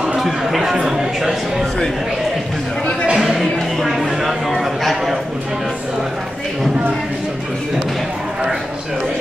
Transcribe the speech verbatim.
to the patient on your chest, so you would not know how to pick it up when we got there. So